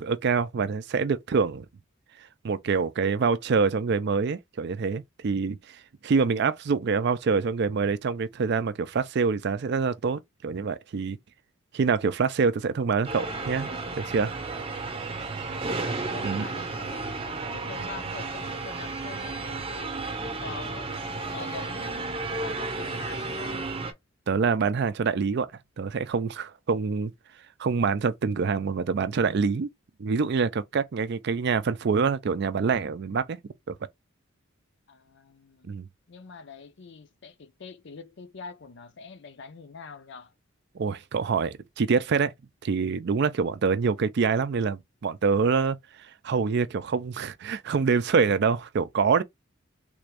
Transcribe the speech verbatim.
account và sẽ được thưởng một kiểu cái voucher cho người mới ấy, kiểu như thế. Thì khi mà mình áp dụng cái voucher cho người mới đấy trong cái thời gian mà kiểu flash sale thì giá sẽ rất là tốt, kiểu như vậy. Thì khi nào kiểu flash sale tôi sẽ thông báo cho cậu nhé, được chưa? Ừ. Tớ là bán hàng cho đại lý, gọi tớ sẽ không không không bán cho từng cửa hàng một, mà tớ bán cho đại lý. Ví dụ như là các các cái cái, cái nhà phân phối, hoặc là kiểu nhà bán lẻ ở miền Bắc ấy, kiểu vậy. À, Ừ. nhưng mà đấy thì sẽ cái cái cái lượt ca pê i của nó sẽ đánh giá như thế nào nhỉ? Ôi, cậu hỏi chi tiết phết đấy. Thì đúng là kiểu bọn tớ nhiều ca pê i lắm, nên là bọn tớ hầu như kiểu không không đếm xuể được đâu, kiểu có đấy.